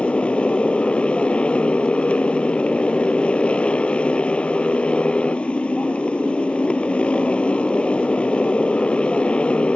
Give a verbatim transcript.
(no speech)